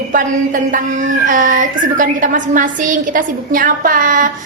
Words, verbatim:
Tentang uh, kesibukan kita masing-masing, kita sibuknya apa,